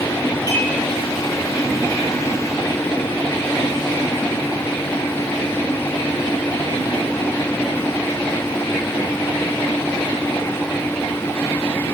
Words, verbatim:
(no speech)